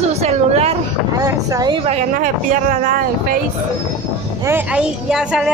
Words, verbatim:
su celular, ahí para que no se pierda nada del Face. Eh, ahí ya sale.